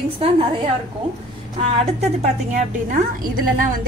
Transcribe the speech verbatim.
Things தான் நிறைய இருக்கும். அடுத்தது பாத்தீங்க அப்படின்னா இதுலலாம் வந்து